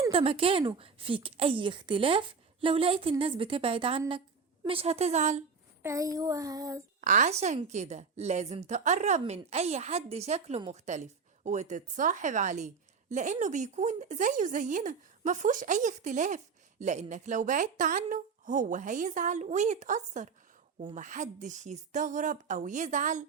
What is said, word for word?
انت مكانه فيك اي اختلاف، لو لقيت الناس بتبعد عنك مش هتزعل؟ ايوه. عشان كده لازم تقرب من اي حد شكله مختلف وتتصاحب عليه، لانه بيكون زيه زينا مفهوش اي اختلاف، لانك لو بعدت عنه هو هيزعل ويتأثر، ومحدش يستغرب او يزعل